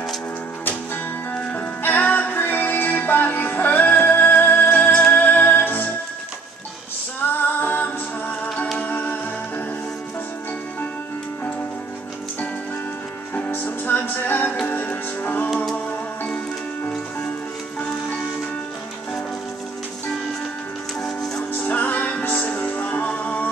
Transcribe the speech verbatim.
Everybody hurts sometimes. Sometimes everything's wrong. Now it's time to sing along.